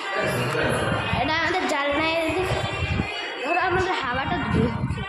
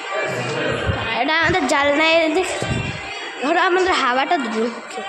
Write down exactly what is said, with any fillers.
এটা আমাদের জ্বালানি, ধরো আমাদের হাওয়াটা ঢুকছে।